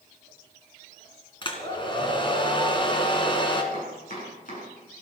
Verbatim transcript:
(no speech)